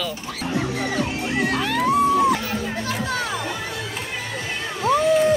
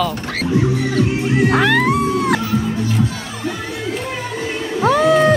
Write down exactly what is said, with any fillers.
Oh.